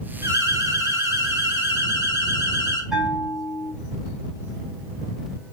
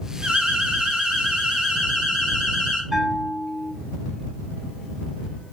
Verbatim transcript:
(no speech)